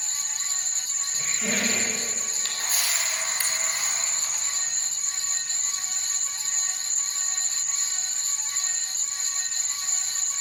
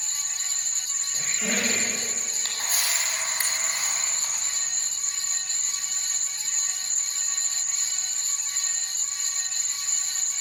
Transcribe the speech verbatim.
(no speech)